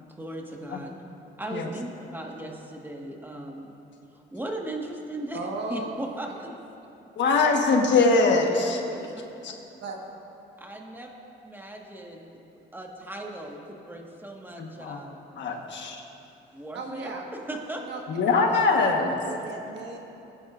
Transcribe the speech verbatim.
Glory to God. I was yes. thinking about yesterday. Um, what an interesting day oh. it was. Wasn't it? But I never imagined a title could bring so much. Uh, much. Warfare. Oh, yeah. Yes.